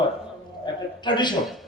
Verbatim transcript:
একটা ট্র্যাডিশন